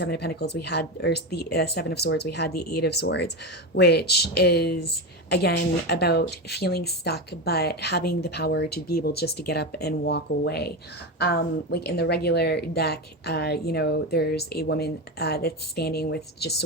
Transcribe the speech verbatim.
Seven of Pentacles, we had, or the uh, Seven of Swords, we had the Eight of Swords, which is, again, about feeling stuck, but having the power to be able just to get up and walk away. Um, like in the regular deck, uh, you know, there's a woman uh, that's standing with just